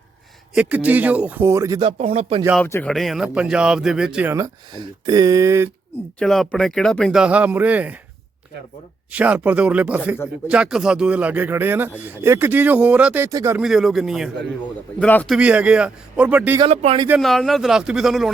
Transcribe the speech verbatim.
ਇੱਕ ਚੀਜ਼ ਹੋਰ, ਜਿੱਦਾਂ ਆਪਾਂ ਹੁਣ ਪੰਜਾਬ 'ਚ ਖੜੇ ਆ ਨਾ, ਪੰਜਾਬ ਦੇ ਵਿੱਚ ਆ ਨਾ, ਤੇ ਚਲਾ ਆਪਣੇ ਕਿਹੜਾ ਪੈਂਦਾ ਆਹ ਮੁਰੇ ਹੁਸ਼ਿਆਰਪੁਰ ਦੇ ਉਰਲੇ ਪਾਸੇ ਚੱਕ ਸਾਧੂ ਦੇ ਲਾਗੇ ਖੜੇ ਆ ਨਾ। ਇੱਕ ਚੀਜ਼ ਹੋਰ ਆ, ਤੇ ਇੱਥੇ ਗਰਮੀ ਦੇ ਲੋ ਕਿੰਨੀ ਆ, ਦਰਖਤ ਵੀ ਹੈਗੇ ਆ, ਔਰ ਵੱਡੀ ਗੱਲ ਪਾਣੀ ਦੇ ਨਾਲ ਨਾਲ ਦਰਖਤ ਵੀ ਤੁਹਾਨੂੰ